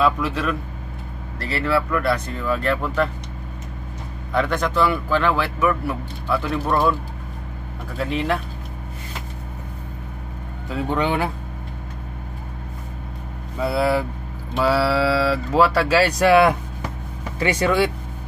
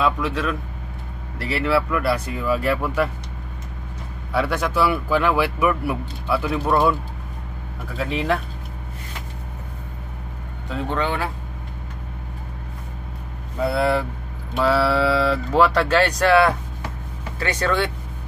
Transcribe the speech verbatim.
upload ron digay ni upload ah sige magyapon ta arita sa to ang kuana whiteboard mag ato ni burahon ang kaganina ato ni burahon na mag magbuhat ta guys sa three oh eight